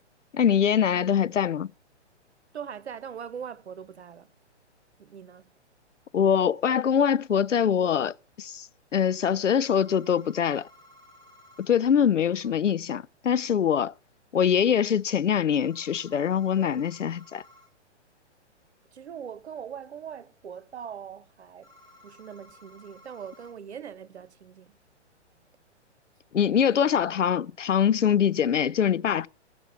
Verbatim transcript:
那你爷爷奶奶都还在吗？都还在，但我外公外婆都不在了。你你呢？我外公外婆在我呃小学的时候就都不在了，我对他们没有什么印象。但是我我爷爷是前两年去世的，然后我奶奶现在还在。其实我跟我外公外婆倒还不是那么亲近，但我跟我爷爷奶奶比较亲近。你你有多少堂堂兄弟姐妹？就是你爸